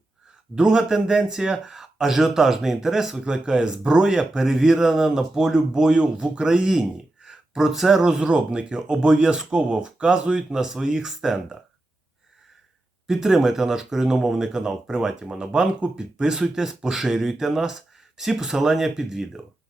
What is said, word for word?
Друга тенденція – ажіотажний інтерес викликає зброя, перевірена на полі бою в Україні. Про це розробники обов'язково вказують на своїх стендах. Підтримайте наш корінномовний канал в Приваті Монобанку, підписуйтесь, поширюйте нас. Всі посилання під відео.